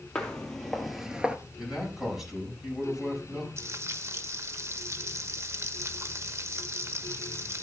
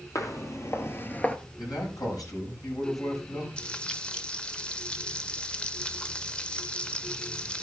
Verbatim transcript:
In that costume, he would have left no...